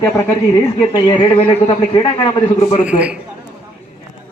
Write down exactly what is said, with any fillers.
त्या प्रकारची रेस घेत नाहीये. रेड वेलवेट आपल्या क्रीडांगणामध्ये सुखरूप परततोय.